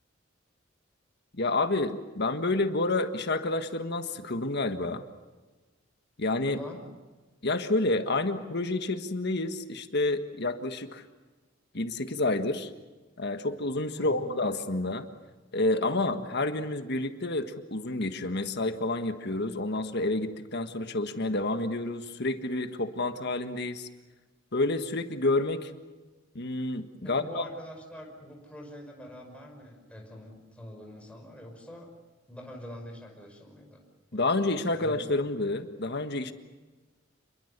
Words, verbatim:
Ya abi ben böyle bu ara iş arkadaşlarımdan sıkıldım galiba. Yani Aha. ya şöyle aynı proje içerisindeyiz. İşte yaklaşık yedi sekiz aydır. Ee, çok da uzun bir süre olmadı aslında. Ee, ama her günümüz birlikte ve çok uzun geçiyor. Mesai falan yapıyoruz. Ondan sonra eve gittikten sonra çalışmaya devam ediyoruz. Sürekli bir toplantı halindeyiz. Böyle sürekli görmek hmm, Peki bu galiba. arkadaşlar bu projeyle beraber mi e, tanı, tanıdığın insanlar yoksa daha önceden de iş arkadaşın mıydı? Daha önce iş arkadaşlarımdı. Daha önce iş